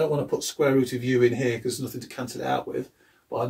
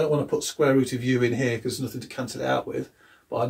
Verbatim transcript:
I don't want to put square root of u in here because there's nothing to cancel it out with, but I